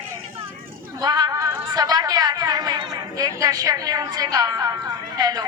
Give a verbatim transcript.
वहाँ सभा के आखिर में एक दर्शक ने उनसे कहा, हेलो,